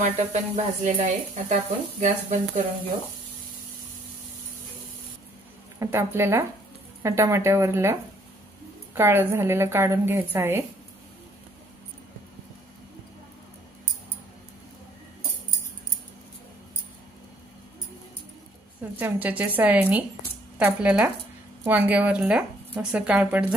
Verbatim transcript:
टमाटर पण भाजलेला आहे. आता आपण गॅस बंद करून घेऊ. आता आपल्याला टमाट्यावरलं काळं झालेलं काढून घ्यायचं आहे. चमच्याच्या साहाय्याने तर आपल्याला वांग्यावरलं असं काळपट